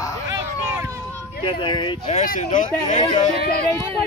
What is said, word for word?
Get there, H. Harrison, don't, there you go.